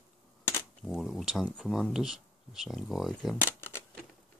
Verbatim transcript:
More little tank commanders, the same guy again.